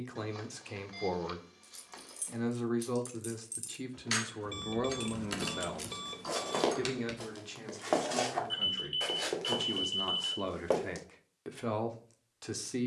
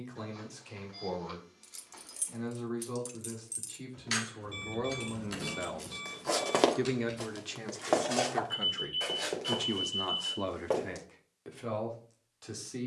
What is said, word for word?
claimants came forward, and as a result of this, the chieftains were embroiled among themselves, giving Edward a chance to seize their country, which he was not slow to take. It fell to sea